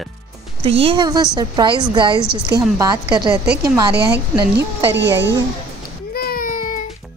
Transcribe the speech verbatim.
तो ये है वो सरप्राइज़ गाइस जिसकी हम बात कर रहे थे कि हमारे यहाँ एक नन्ही परी आई है।